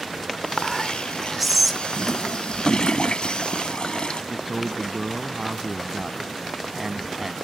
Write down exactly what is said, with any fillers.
Yes. I told the girl how he got and had